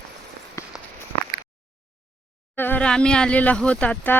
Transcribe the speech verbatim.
तर आम्ही आलेलो आहोत आता